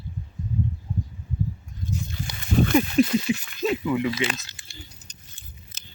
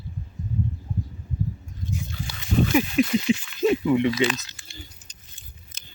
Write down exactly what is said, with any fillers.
Hulog guys.